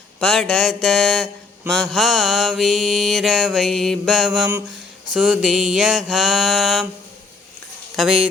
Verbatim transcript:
படத மகாவீர வைபவம் சுதியகா. கவி